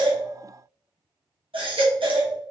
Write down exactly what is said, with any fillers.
(no speech)